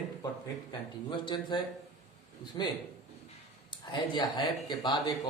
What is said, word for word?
perfect continuous tense है, उसमें has या हैव के बाद एक